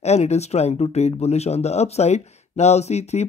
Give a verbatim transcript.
and it is trying to trade bullish on the upside. Now see three